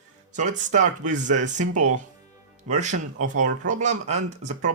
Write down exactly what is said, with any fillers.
So let's start with the simple version of our problem, and the problem